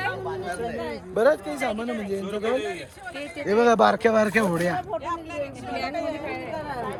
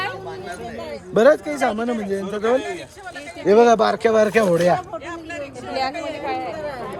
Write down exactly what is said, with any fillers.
बरंच काही सामान म्हणजे यांच्याकडे. हे बघा बारक्या बारक्या होड्या.